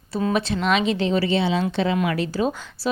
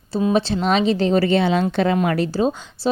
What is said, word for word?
ತುಂಬ ಚೆನ್ನಾಗಿ ದೇವರಿಗೆ ಅಲಂಕಾರ ಮಾಡಿದ್ರು. ಸೊ